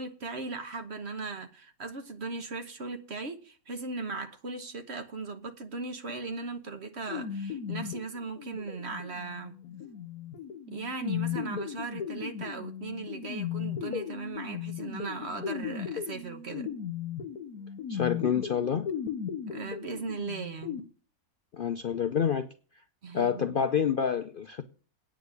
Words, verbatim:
بتاعي، لا حابة ان انا اظبط الدنيا شوية في الشغل بتاعي، بحيث ان مع دخول الشتاء اكون ظبطت الدنيا شوية، لان انا مترجتة لنفسي مثلا ممكن على، يعني مثلا على شهر تلاتة او اتنين اللي جاي يكون الدنيا تمام معايا، بحيث ان انا اقدر اسافر وكده. شهر اتنين ان شاء الله. آه، بإذن الله يعني. آه ان شاء الله ربنا معاك. آه طب بعدين بقى الخطة